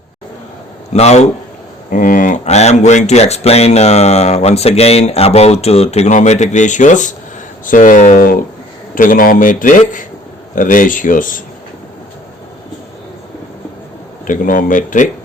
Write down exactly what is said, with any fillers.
Now um, I am going to explain uh, once again about uh, trigonometric ratios. So trigonometric ratios trigonometric